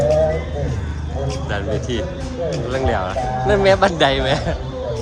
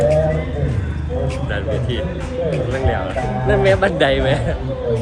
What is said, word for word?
ดันเวทีเรื่องแล้วนั่นแม่บันไดไหม